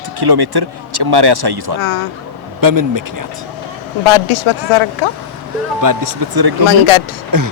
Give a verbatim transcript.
ኪሎ ሜትር ጭማሪ ያሳይቷል። በምን ምክንያት? በአዲስ በተዘረጋ በአዲስ በተዘረጋ መንገድ